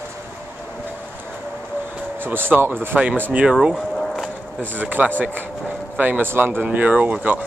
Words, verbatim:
So we'll start with the famous mural. This is a classic, famous London mural. We've got